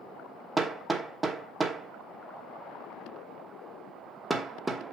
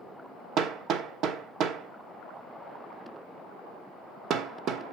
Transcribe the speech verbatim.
(no speech)